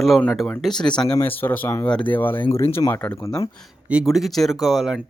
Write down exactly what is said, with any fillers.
లో ఉన్నటువంటి శ్రీ సంగమేశ్వర స్వామివారి దేవాలయం గురించి మాట్లాడుకుందాం. ఈ గుడికి చేరుకోవాలంటే